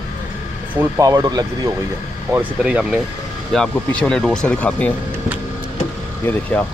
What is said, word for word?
Full powered और luxury हो गई है। और इसी तरह ही हमने ये आपको पीछे वाले डोर से दिखाते हैं, ये देखिए आप